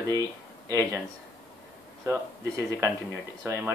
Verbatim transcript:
the agents. So this is the continuity. So